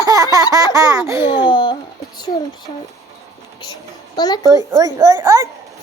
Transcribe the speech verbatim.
Açıyorum şu an. Bana kız. Oy oy oy oy.